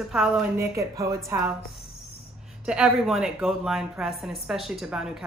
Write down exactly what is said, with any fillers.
Apollo and Nick at Poets House, to everyone at Gold Line Press, and especially to Banu